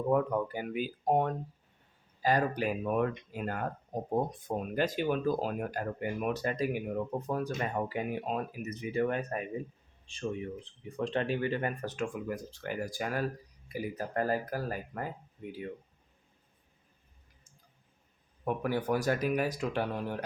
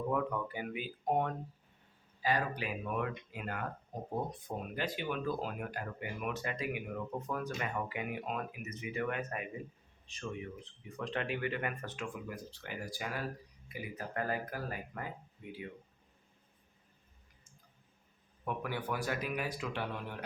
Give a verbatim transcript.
about how can we on aeroplane mode in our Oppo phone. Guys, you want to on your aeroplane mode setting in your Oppo phone. So how can you on in this video, guys? I will show you. So before starting video, can first of all go subscribe the channel, click the bell icon, like my video. Open your phone setting, guys, to turn on your